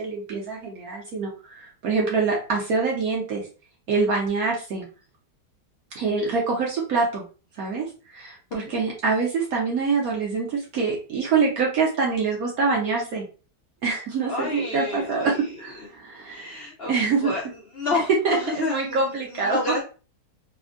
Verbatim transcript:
limpieza general, sino, por ejemplo, el aseo de dientes, el bañarse, el recoger su plato, ¿sabes? Porque a veces también hay adolescentes que, híjole, creo que hasta ni les gusta bañarse. No sé si te ha Ay, pasado. ay. Oh, bue no. Es muy complicado. No, gra